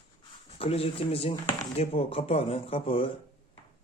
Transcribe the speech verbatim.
Klozetimizin depo kapağını, kapağı